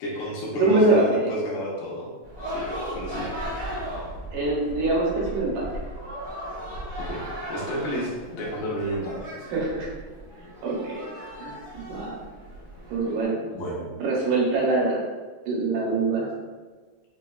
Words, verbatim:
Que con su Pero bueno, propósito eh puedes ganar a todo. Pero sí. Es digamos que es un empate. Okey, estoy feliz de no saber entonces. Okey, va. Pues bueno, Bueno. resuelta la la duda.